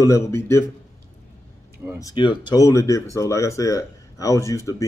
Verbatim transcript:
level be different. Right. Skill totally different. So like I said, I was used to being